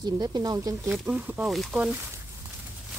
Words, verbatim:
กินได้พี่น้องจังเก็บเป่าอีกก้น